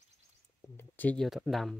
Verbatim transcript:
chỉ vô thật đầm